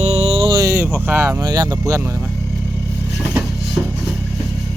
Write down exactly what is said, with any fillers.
โอ้ยพอข้ามาย่านตะเปื้อนเลยไหม